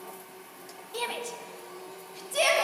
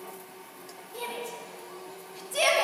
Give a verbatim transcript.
Damn it! Damn it!